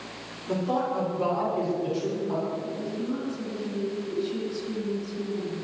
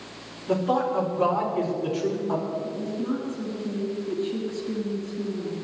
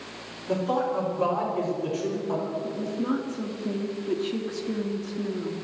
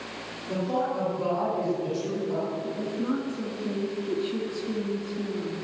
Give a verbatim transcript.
The thought of God is the truth of it. It is not something which you experience now.